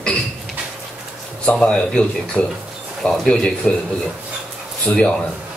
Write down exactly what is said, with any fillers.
上大概有六节课，啊，六节课的这个资料呢，